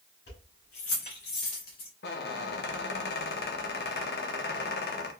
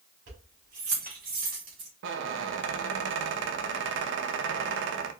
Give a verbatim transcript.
(no speech)